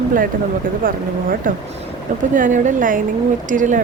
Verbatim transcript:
സിമ്പിളായിട്ട് നമുക്കത് പറഞ്ഞു പോകാം കേട്ടോ. അപ്പോൾ ഞാനിവിടെ ലൈനിങ് മെറ്റീരിയലാണ്